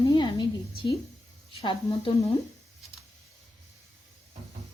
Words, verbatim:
নিয়ে আমি দিচ্ছি স্বাদ মতো নুন,